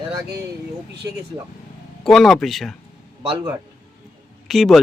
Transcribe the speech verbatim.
এর আগে অফিসে গেছিলাম। কোন অফিসে? বালুঘাট। কি বল?